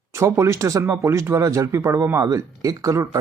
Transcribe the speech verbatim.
છ પોલીસ સ્ટેશનમાં પોલીસ દ્વારા ઝડપી પાડવામાં આવેલ એક કરોડ